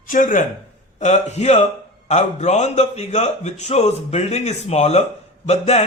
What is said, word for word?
Children, uh, here I have drawn the figure which shows building is smaller, but then